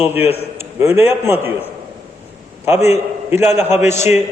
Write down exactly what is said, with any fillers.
oluyor. Böyle yapma diyor. Tabi Bilal-i Habeşi